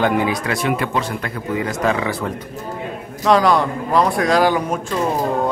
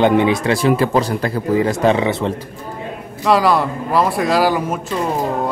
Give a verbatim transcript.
La administración, ¿qué porcentaje pudiera estar resuelto? No, no, vamos a llegar a lo mucho